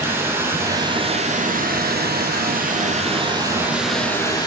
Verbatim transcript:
(no speech)